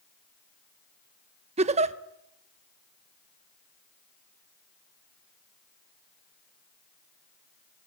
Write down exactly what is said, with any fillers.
(no speech)